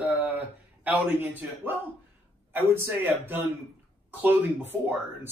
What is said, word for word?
uh, outing into, well, I would say I've done clothing before, and